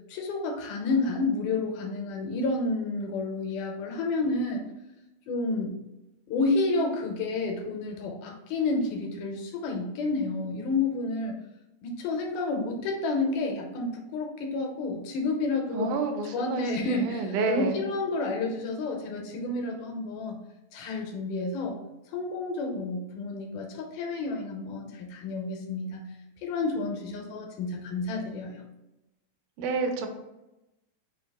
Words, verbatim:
취소가 가능한 무료로 가능한 이런 걸로 예약을 하면은 좀 오히려 그게 돈을 더 아끼는 길이 될 수가 있겠네요. 이런 부분을 미처 생각을 못 했다는 게 약간 부끄럽기도 하고 지금이라도 어 무슨 저한테 말씀 너무 네. 필요한 걸 알려주셔서 제가 지금이라도 한번 잘 준비해서 성공적으로 부모님과 첫 해외여행 한번 잘 다녀오겠습니다. 필요한 조언 주셔서 진짜 감사드려요. 네. 저